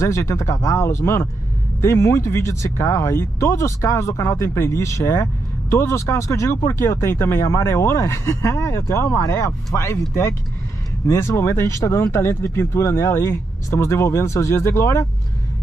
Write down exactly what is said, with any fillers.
duzentos e oitenta cavalos, mano. Tem muito vídeo desse carro aí. Todos os carros do canal tem playlist, é. Todos os carros que eu digo porque eu tenho também a Mareona. Eu tenho uma Maré, a Five Tech. Nesse momento a gente tá dando um talento de pintura nela aí. Estamos devolvendo seus dias de glória.